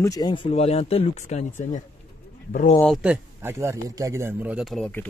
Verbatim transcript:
uch eng full variantda Lux konditsioner. bir olti aklar erkagidan murojaat qilib olib ketdi.